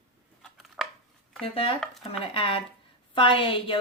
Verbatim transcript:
To that, I'm going to add Fage yolk.